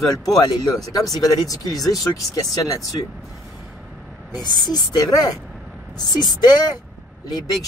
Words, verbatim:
veulent pas aller là. C'est comme s'ils veulent ridiculiser ceux qui se questionnent là-dessus. Mais si c'était vrai, si c'était les big